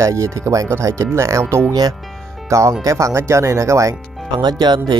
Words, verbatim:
gì thì các bạn có thể chỉnh là auto nha. Còn cái phần ở trên này nè các bạn, phần ở trên thì